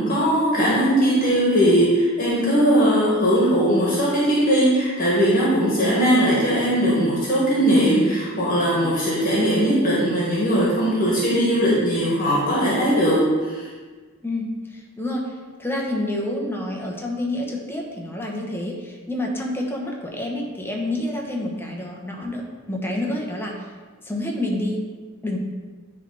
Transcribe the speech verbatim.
có khả năng chi tiêu thì em cứ, ơ, hưởng thụ một số cái chuyến đi, tại vì nó cũng sẽ mang lại cho em được một số kinh nghiệm, hoặc là một sự trải nghiệm nhất định mà những người không thường xuyên đi du lịch nhiều họ có thể thấy được. Ừm, đúng rồi. Thực ra thì nếu nói ở trong cái nghĩa trực tiếp thì nó là như thế, nhưng mà trong cái con mắt của em ấy, thì em nghĩ ra thêm một cái đó nó nữa một cái nữa ấy, đó là sống hết mình đi, đừng